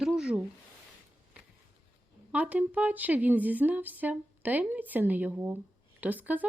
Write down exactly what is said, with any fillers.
дружу. А тим паче він зізнався, таємниця не його, то сказав